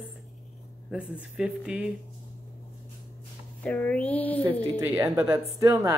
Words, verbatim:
This is fifty. Three. fifty-three, and but that's still not